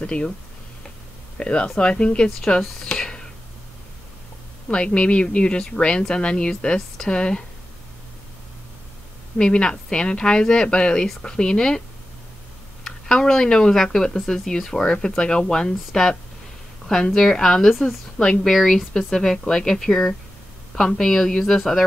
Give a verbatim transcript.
do pretty well. So I think it's just like maybe you, you just rinse and then use this to maybe not sanitize it, but at least clean it. I don't really know exactly what this is used for, if it's like a one-step cleanser. Um, this is like very specific, like if you're pumping, you'll use this. Other